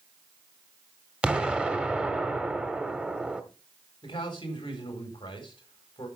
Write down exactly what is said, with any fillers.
The cow seems reasonably priced.